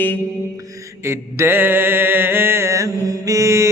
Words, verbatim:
A damn me.